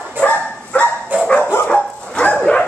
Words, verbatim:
(no speech)